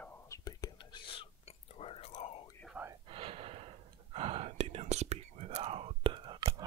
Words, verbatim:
speaking is very low. If I uh, didn't speak without uh,